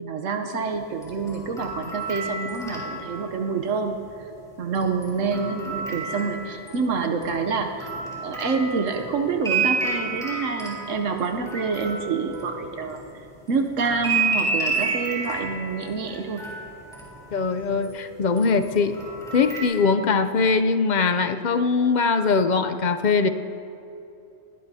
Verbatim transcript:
Là rang xay, kiểu như mình cứ vào quán cà phê xong lúc nào cũng thấy một cái mùi thơm nó nồng lên, kiểu xong rồi. Nhưng mà được cái là ờ, em thì lại không biết uống cà phê, thế mới hay. Em vào quán cà phê em chỉ gọi ờ, nước cam hoặc là các cái loại nhẹ nhẹ thôi. Trời ơi, giống hệt chị. Thích đi uống cà phê nhưng mà lại không bao giờ gọi cà phê để